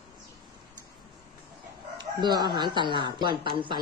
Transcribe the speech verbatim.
เบื่ออาหารตลาดวันปันฝัน